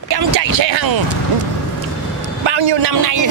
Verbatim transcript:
Cắm chạy xe hàng bao nhiêu năm nay